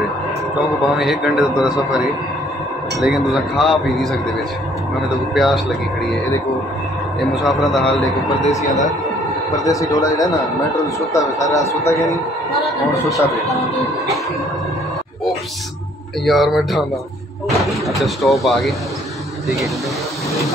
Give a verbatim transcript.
क्योंकि भावें एक घंटे का सफ़र है लेकिन तुम खा पी नहीं सकते बिच भावें तो प्यास लगी खड़ी है। ये देखो ये मुसाफिर का हाल देखो परदेसियों का परदेसी डोला जो ना मेट्रो में सुता पे सारा सुता क्या नहीं और सुता पे ओप्स यार मैं ठाना अच्छा स्टॉप आ गई ठीक है।